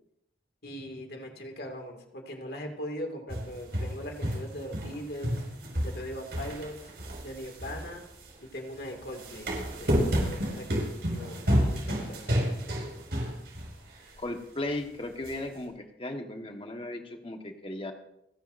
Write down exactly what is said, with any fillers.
Y también Chemical Romance, porque no las he podido comprar, pero tengo las canciones de los Beatles, de Twenty One Pilots, de Nirvana y tengo una de Coldplay. Coldplay creo que viene como que este año, pues mi hermana me había dicho como que quería